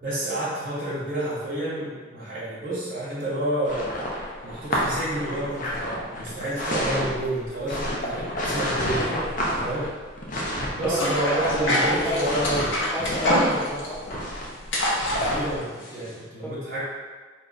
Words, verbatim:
بس قعدت فترة كبيرة حرفيا مح- يعني بص عارف انت اللي هو محطوط في سجن بره المدرعة، مستحيل تطلع بره الجول، انت خلاص انت اسمك جول فاهم. بس اه هو اصلا الجول اصلا اصلا اصلا اصلا يعني كنت كنت بموت حاجة.